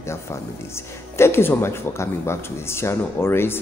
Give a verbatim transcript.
their families. Thank you so much for coming back to this channel. Always